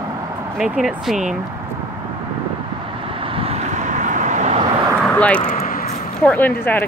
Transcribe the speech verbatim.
making it seem like Portland is out of